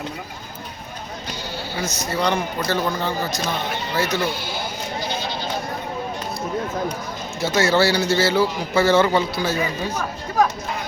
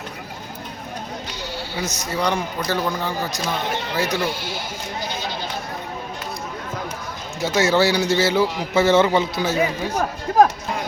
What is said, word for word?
Friends, ఈ వారం పొట్టేలు కొనడానికి వచ్చిన రైతులు జత ఇరవై ఎనిమిది వేలు ముప్పై వేల వరకు పలుకుతున్నాయి ఫ్రెండ్స్.